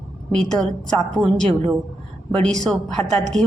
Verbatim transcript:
मी तर चापून जेवलो. बडीसोप हातात घेऊन